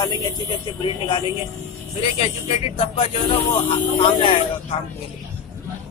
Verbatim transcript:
निकालेंगे, अच्छे से अच्छे ब्रीड निकालेंगे, फिर एक एजुकेटेड तबका जो है ना वो सामने आएगा काम के लिए।